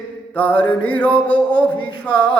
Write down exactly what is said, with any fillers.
তার নীরব অভিশাপ।